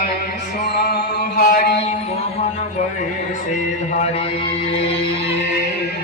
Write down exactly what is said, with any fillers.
सुनो हरि मोहन वैसे धारी।